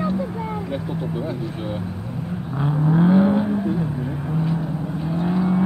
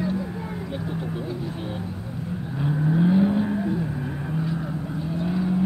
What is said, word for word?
Nech toto dovedu, že